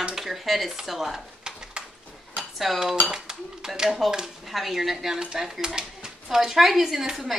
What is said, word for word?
but your head is still up. So, but the whole having your neck down is bad for your neck. So I tried using this with my